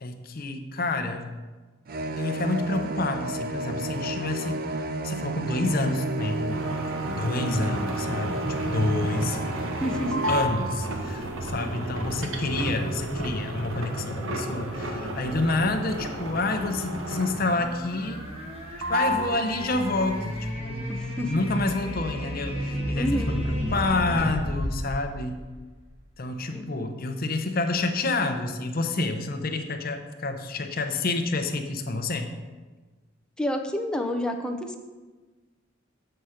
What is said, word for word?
é que, cara, eu ia ficar muito preocupado, assim, por exemplo, se a gente tivesse, você falou com dois anos, né? Dois anos, sabe? Tipo, dois anos, sabe? Então você cria, você cria uma conexão com a pessoa. Aí do nada, tipo, ai, ah, vou se instalar aqui, tipo, ai, ah, vou ali e já volto. Tipo, nunca mais voltou, entendeu? E daí você ficou preocupado, sabe? Então, tipo, eu teria ficado chateado, assim. Você, você não teria ficado, ficado chateado se ele tivesse feito isso com você? Pior que não, já aconteceu.